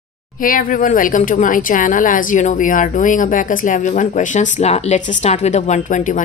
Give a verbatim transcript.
Hey everyone, welcome to my channel. As you know, we are doing abacus level one questions. Let's start with the one twenty-one